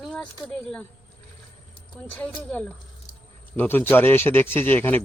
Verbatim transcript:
আমি আজকে দেখলাম কোন সাইডে গেল নতুন চরে এসে দেখছি যে এখানে